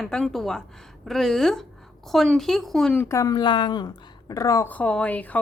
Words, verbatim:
การตั้งตัวหรือคนที่คุณกำลังรอคอยเขา